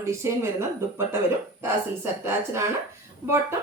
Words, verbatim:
Design വരുന്ന ദുപ്പട്ട വരും. Tassels attached ആണ്. ബോട്ടം